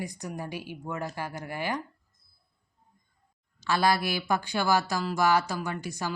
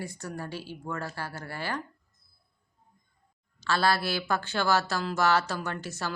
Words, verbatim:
ఇస్తుందండి ఈ బోడ కాకరకాయ. అలాగే పక్షవాతం, వాతం వంటి సమ